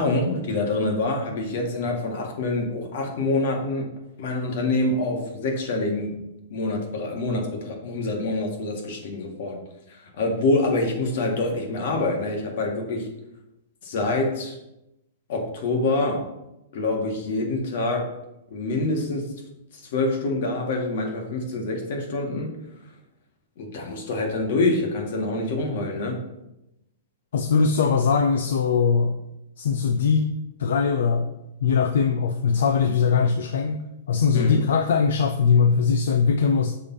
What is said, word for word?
die da drin war, habe ich jetzt innerhalb von acht, acht Monaten mein Unternehmen auf sechsstelligen Monatsbetrag, Monatsbetrag, Umsatz, Monatsumsatz gestiegen sofort. Obwohl, aber ich musste halt deutlich mehr arbeiten. Ich habe halt wirklich seit Oktober, glaube ich, jeden Tag mindestens zwölf Stunden gearbeitet, manchmal fünfzehn, sechzehn Stunden. Und da musst du halt dann durch, da kannst du dann auch nicht rumheulen, ne? Was würdest du aber sagen, ist so, sind so die drei oder je nachdem, auf eine Zahl will ich mich ja gar nicht beschränken, was sind so mhm. die Charaktereigenschaften, die man für sich so entwickeln muss,